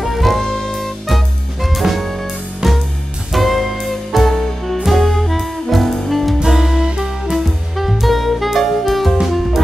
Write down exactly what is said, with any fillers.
(no speech)